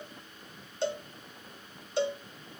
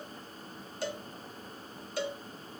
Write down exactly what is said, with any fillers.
(no speech)